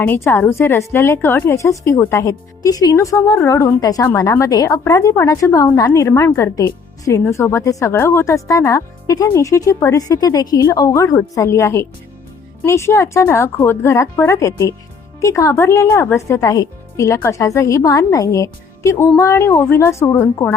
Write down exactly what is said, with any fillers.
आणि चारूचे रचलेले कट यशस्वी होत आहेत. ती श्रीनू समोर रडून त्याच्या मनामध्ये अपराधीपणाची भावना निर्माण करते. श्रीनू सोबत हे सगळं होत असताना तिथे निशीची परिस्थिती देखील अवघड होत चालली आहे. निशी अचानक खोत घरात परत येते. ती घाबरलेल्या अवस्थेत आहे. तिला कशाचंही भान नाहीये. ती उमा आणि ओवीला सोडून कोणा